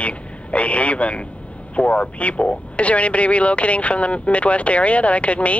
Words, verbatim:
a haven for our people. Is there anybody relocating from the Midwest area that I could meet?